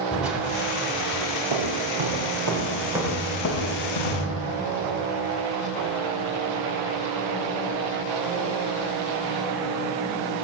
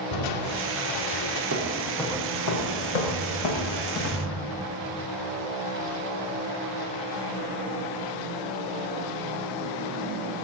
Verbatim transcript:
(no speech)